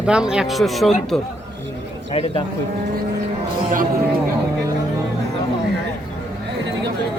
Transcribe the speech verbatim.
দাম একশো সত্তর। দাম